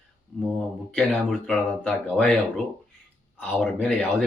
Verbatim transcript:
ಮುಖ್ಯ ನ್ಯಾಯಮೂರ್ತಿಗಳಾದಂಥ ಗವಾಯಿ ಅವರು ಅವರ ಮೇಲೆ ಯಾವುದೇ